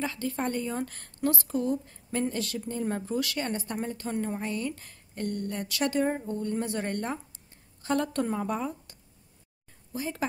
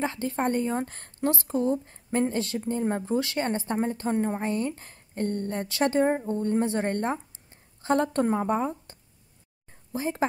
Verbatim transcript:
رح ضيف عليهم نص كوب من الجبنة المبروشة. انا استعملت هون نوعين، التشيدر والموزاريلا، خلطتهم مع بعض وهيك